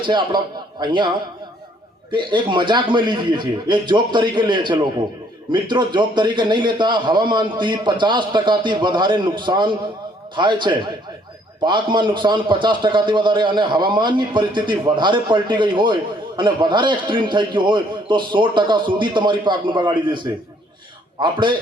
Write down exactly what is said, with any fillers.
છે આપણા અહીંયા કે એક મજાક में लीजिए છીએ, एक જોક તરીકે લે છે લોકો। મિત્રો જોક તરીકે નહીં લેતા। હવામાનથી પચાસ ટકાથી વધારે નુકસાન થાય છે, પાકમાં નુકસાન પચાસ ટકાથી વધારે, અને હવામાનની પરિસ્થિતિ વધારે પલટી ગઈ હોય અને વધારે એક્સ્ટ્રીમ થઈ ગયું હોય તો સો ટકા સુધી તમારી પાકનું બગાડી દેશે। આપણે